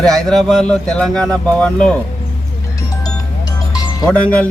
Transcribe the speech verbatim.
హైదరాబాద్లో తెలంగాణ భవన్లో కోడంగల్